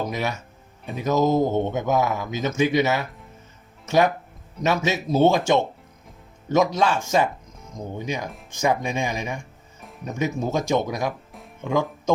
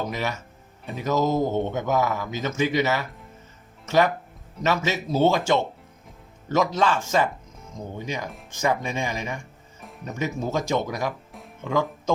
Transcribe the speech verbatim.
เลยนะอันนี้เขาโอ้โหแบบว่ามีน้ำพริกด้วยนะครับน้ำพริกหมูกระจกรสลาบแซ่บหมูเนี่ยแซ่บแน่ๆเลยนะน้ำพริกหมูกระจกนะครับรส